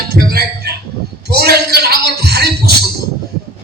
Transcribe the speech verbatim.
Favourite না, পৌরাণিক আমার ভারী পছন্দ।